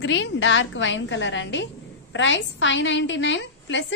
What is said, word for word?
Green dark wine colour అండి. Price five ninety nine plus